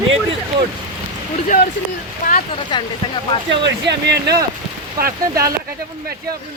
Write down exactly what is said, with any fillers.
पुढच्या वर्षी पाच वर्षी आणले सांगा. मागच्या वर्षी आम्ही आहे ना पाच ना दहा लाखाच्या पण मॅच आपण